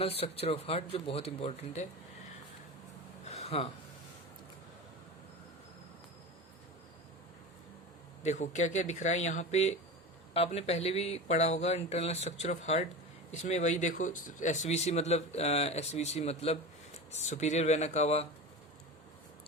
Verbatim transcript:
Structure of heart जो बहुत important है। हाँ देखो क्या क्या दिख रहा है यहाँ पे, आपने पहले भी पढ़ा होगा इंटरनल स्ट्रक्चर ऑफ हार्ट। इसमें वही देखो एसवीसी मतलब एसवीसी मतलब सुपीरियर वेना कावा,